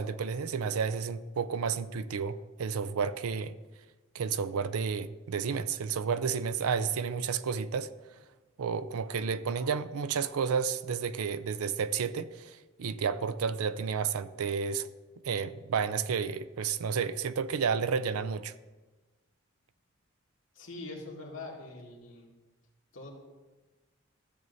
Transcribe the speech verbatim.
de P L C, se me hace a veces un poco más intuitivo el software que, que el software de, de Siemens. El software de Siemens a veces tiene muchas cositas, o como que le ponen ya muchas cosas desde que desde Step siete y ya Portal ya tiene bastantes eh, vainas que, pues no sé, siento que ya le rellenan mucho. Sí, eso es verdad. El, todo,